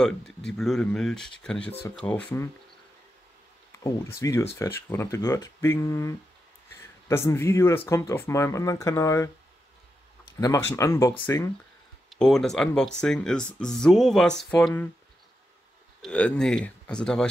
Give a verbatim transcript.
Die blöde Milch, die kann ich jetzt verkaufen. Oh, das Video ist fertig geworden, habt ihr gehört? Bing! Das ist ein Video, das kommt auf meinem anderen Kanal. Da mache ich ein Unboxing. Und das Unboxing ist sowas von... Äh, nee, also da war ich